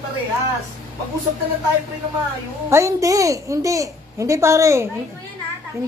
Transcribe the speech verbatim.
Parehas. Mag-usap na lang tayo pre na maayos. Ay, hindi. Hindi. Hindi pare. Hindi.